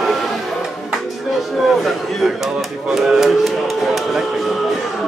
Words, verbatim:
Dankjewel dat hij voor de selectie.